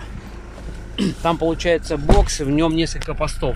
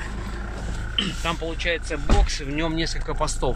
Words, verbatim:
Там получается бокс, в нем несколько постов.